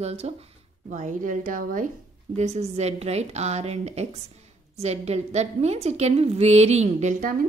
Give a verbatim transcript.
also y delta y. This is z, right? R and x, z delta. That means it can be varying. Delta means